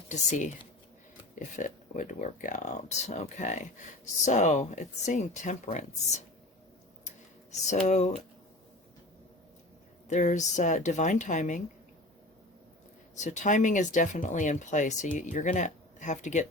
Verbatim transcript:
to see if it would work out. Okay, so it's saying temperance. So there's uh, divine timing. So timing is definitely in place. So you, you're going to have to get